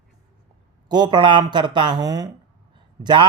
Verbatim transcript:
को प्रणाम करता हूँ। जा